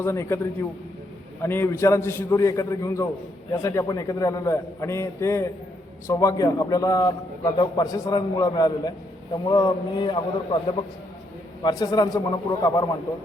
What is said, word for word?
जण एकत्रित येऊ आणि विचारांची शिदोरी एकत्र घेऊन जाऊ यासाठी आपण एकत्र आलेलो आहे आणि ते सौभाग्य आपल्याला प्राध्यापक पारसे सरांमुळे मिळालेलं आहे। त्यामुळं मी अगोदर प्राध्यापक पारसे सरांचं मनपूर्वक आभार मानतो।